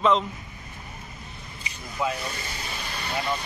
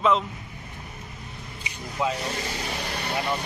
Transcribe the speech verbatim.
Ba om. Upay om. Ano